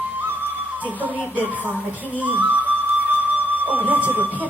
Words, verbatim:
จึงต้องรีบเดินทางมาที่นี่องค์ราชบุตรเทพ